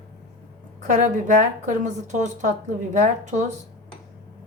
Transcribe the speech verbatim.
karabiber, kırmızı toz, tatlı biber, tuz,